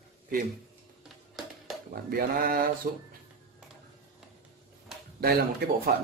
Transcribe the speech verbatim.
kìm, các bạn bén nó xuống. Đây là một cái bộ phận